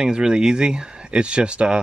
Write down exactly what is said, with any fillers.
is really easy. It's just uh